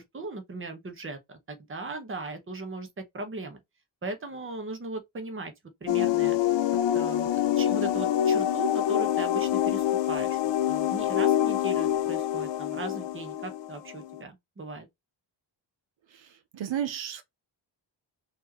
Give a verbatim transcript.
ничту, например, бюджета, тогда да, это уже может стать проблемой. Поэтому нужно вот понимать вот примерное как-то вот ч вот эту вот черту, которую ты обычно переступаешь. Вот, э, не раз в неделю это происходит, там, раз в день. Как это вообще у тебя бывает? Ты знаешь,